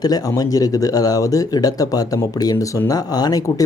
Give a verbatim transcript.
இதில் அமைஞ்சிருக்குது. அதாவது இடத்தை பார்த்தோம் அப்படின்னு சொன்னால் ஆனைக்குட்டி